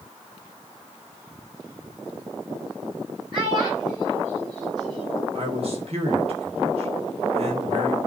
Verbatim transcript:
I was superior to English and very